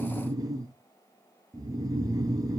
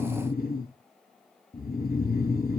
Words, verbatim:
(no speech)